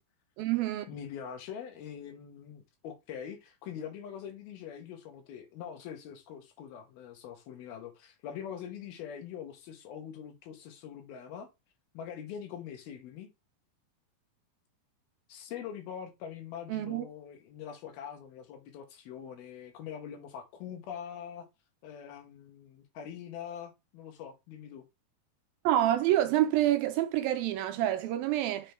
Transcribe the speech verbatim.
Mh-mh. Mi piace, ehm, okay. Quindi la prima cosa che mi dice è: "Io sono te". No, se se scu scusa, ehm, sto fulminato. La prima cosa che mi dice è: "Io ho lo stesso ho avuto il tuo stesso problema, magari vieni con me, seguimi". Se lo riporta, mi Mh-mh. immagino i nella sua casa o nella sua abitazione, come la vogliamo fa'? Cupa, ehm, carina? Non lo so, dimmi tu. No, s io sempre c sempre carina, cioè secondo me